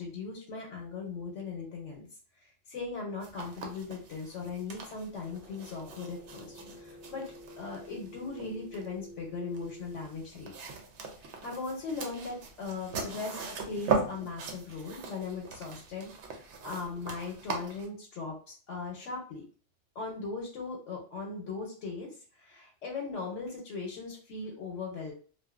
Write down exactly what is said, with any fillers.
reduced my anger more than anything else. Saying I'm not comfortable with this or I need some time feels awkward at first, but uh, it do really prevents bigger emotional damage later. I've also learned that uh, rest plays a massive role. When I'm exhausted, um, my tolerance drops uh, sharply. On those do, uh, on those days, even normal situations feel overwhelming.